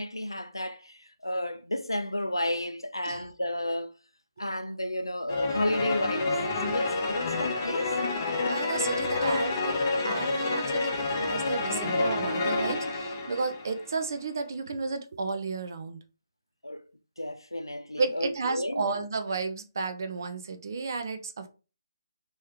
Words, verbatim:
definitely have that uh, December vibes and the and the you know uh, holiday vibes. So that's a beautiful place. Uh, the city that I am in, I will not say that it has the December holiday vibes because it's a city that you can visit all year round. Or definitely It it has okay. all the vibes packed in one city, and it's a